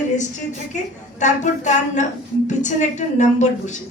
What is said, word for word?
registry থাকে, তারপর তার পিছনে একটা নাম্বার বসে